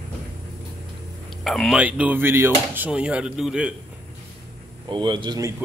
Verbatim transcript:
I might do a video showing you how to do that. Or well, just me putting